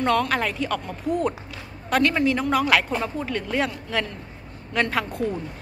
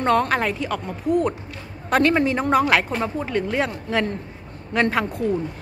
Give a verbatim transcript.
น้องอะไรที่ออกมาพูดตอนนี้มันมีน้องๆหลายคนมาพูดถึงเรื่องเงินเงินพังคูณ